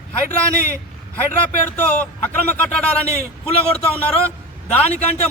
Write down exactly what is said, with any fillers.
హైడ్రాని హైడ్రా పేరుతో అక్రమ కట్టడాలని కూలగొడుతూ ఉన్నారు. దానికంటే